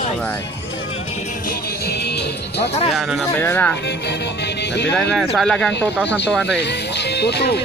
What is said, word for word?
Okay. O, tara. Yan, ano, nabila na. Nabila na sa alagang two thousand two hundred. two two.